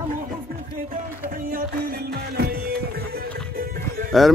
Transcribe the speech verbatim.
وحسن الختام تحياتي للملايين.